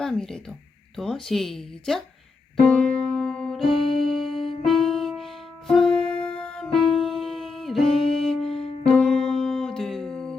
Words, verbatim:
파, 미, 레, 도. 도, 시작. 도, 레, 미, 파, 미, 레,